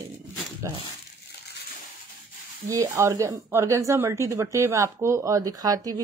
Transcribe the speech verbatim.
ये organza multi दुपट्टे मैं आपको दिखाती हुई